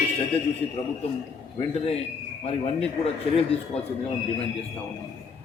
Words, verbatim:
శ్రద్ధ చూసి ప్రభుత్వం వెంటనే మరి ఇవన్నీ కూడా చర్యలు తీసుకోవాల్సిందిగా మనం డిమాండ్ చేస్తూ ఉన్నాం.